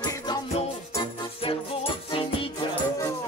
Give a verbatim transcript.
dans mon cerveau cynique.